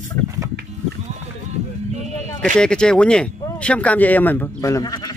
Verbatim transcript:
Kece kece unye, siam kam je yaman belum.